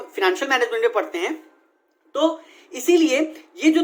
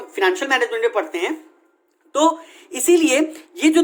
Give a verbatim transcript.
Financial management में पढ़ते हैं। तो इसीलिए ये जो